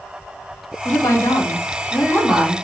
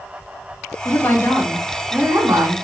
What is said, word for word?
Oh my God, where am I?